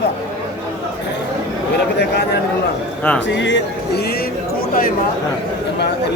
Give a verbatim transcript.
ഇവരൊക്കെ തേക്കാനാണ് ഈ ഈ കൂട്ടായ്മ